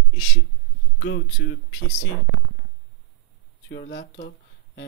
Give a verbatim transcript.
you should go to P C, to your laptop,